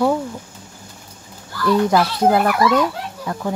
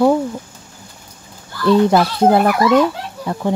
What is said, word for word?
এই রাত্রিবেলা করে এখন